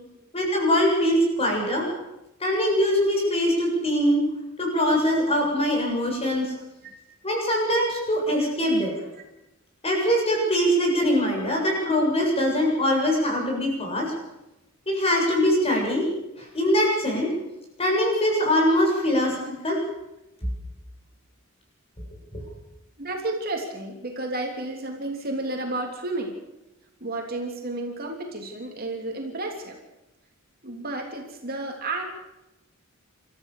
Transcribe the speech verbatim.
when the world feels quieter. Turning gives me space to think, to process up my emotions, and sometimes to escape them. Every step feels like a reminder that progress doesn't always have to be fast. It has to be steady. In that sense, turning feels almost philosophical. That's interesting because I feel something similar about swimming. Watching swimming competition is impressive, but it's the act